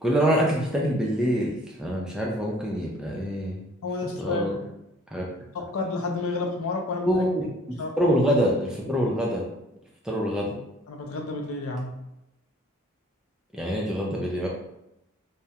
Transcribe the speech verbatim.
كل نوع الاكل بيتاكل بالليل، فانا مش عارف هو ممكن يبقى ايه. هو ده السؤال. فطار، حاجه. فكر لحد ما يغلب حمارك وانا متأكد أوه، مش هتعرف الفطار تجاوب. والغدا، الفطار والغدا، الفطار والغدا. انا بتغدى بالليل يا عم. يعني ايه تتغدى بالليل؟